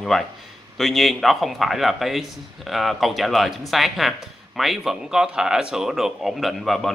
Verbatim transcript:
như vậy. Tuy nhiên đó không phải là cái uh, câu trả lời chính xác ha. Máy vẫn có thể sửa được ổn định và bền